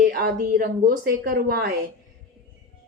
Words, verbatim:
आदि रंगों से करवाएं।